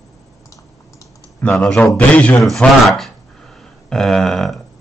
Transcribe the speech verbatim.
Nou, dan zal deze vaak uh,